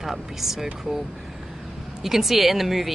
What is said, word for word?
That would be so cool. You can see it in the movie.